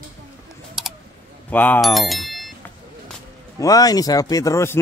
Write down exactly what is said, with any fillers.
Wow. Wah, ini selfie terus.